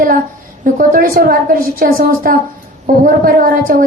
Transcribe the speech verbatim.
कोतोळेश्वर वारकरी शिक्षण संस्था व भोर परिवाराच्या